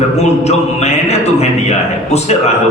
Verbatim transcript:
जो मैंने तुम्हें दिया है उसे राह